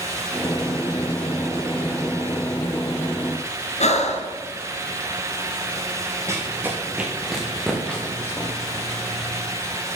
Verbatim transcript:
(no speech)